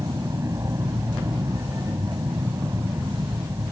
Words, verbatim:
(no speech)